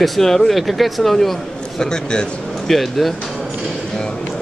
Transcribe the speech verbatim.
Какая цена у него? Такой пять. пять, да? Да.